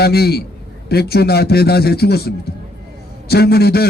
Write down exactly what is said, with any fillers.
사람이 백주 나 대낮에 죽었습니다. 젊은이들